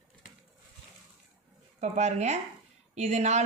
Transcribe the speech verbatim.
இப்போ பாருங்கள், இது நாலு